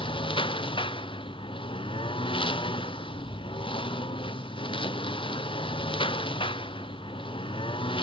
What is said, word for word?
(no speech)